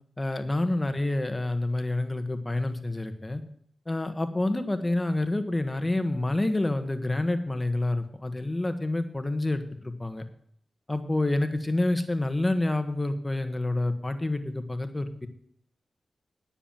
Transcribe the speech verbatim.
அ நானும் நெறைய அ அந்த மாரி இடங்களுக்கு பயணம் செஞ்சிருக்கேன். அ அப்போ வந்து பார்த்தீங்கன்னா, அங்க இருக்கக்கூடிய நெறைய மலைகள வந்து கிரானைட் மலைகளா இருக்கும். அது எல்லாத்தையுமே கொடைஞ்சு எடுத்துட்டு இருப்பாங்க. அப்போ எனக்கு சின்ன வயசுல நல்ல ஞாபகம் இருக்கும். எங்களோட பாட்டி வீட்டுக்கு பக்கத்துல ஒரு பெ